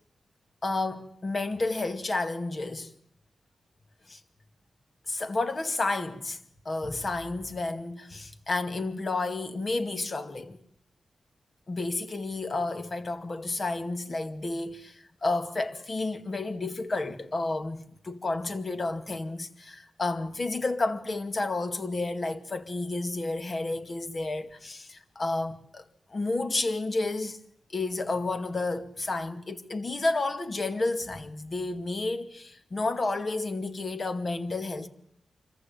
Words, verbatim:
Um, mental health challenges. So what are the signs? Uh, signs when an employee may be struggling. Basically, uh, if I talk about the signs, like they uh, fe- feel very difficult um, to concentrate on things. Um, physical complaints are also there, like fatigue is there, headache is there. Um Mood changes is uh, one of the sign. It's these are all the general signs. They may not always indicate a mental health